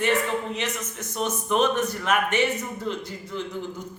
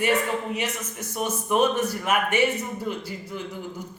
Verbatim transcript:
Deus, que eu conheço as pessoas todas de lá, desde o do, de, do, do, do